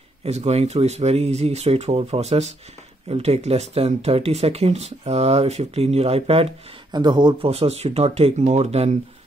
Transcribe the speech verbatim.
is going through. It's very easy, straightforward process. It'll take less than thirty seconds uh, if you clean your iPad, and the whole process should not take more than